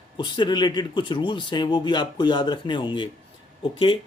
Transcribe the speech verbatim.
उससे रिलेटेड कुछ रूल्स हैं वो भी आपको याद रखने होंगे। ओके,